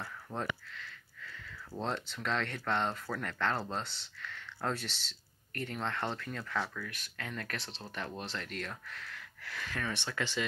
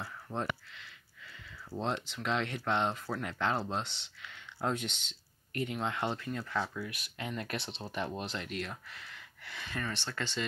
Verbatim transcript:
What? What? Some guy got hit by a Fortnite battle bus. I was just eating my jalapeno peppers, and I guess that's what that was idea. Anyways, like I said,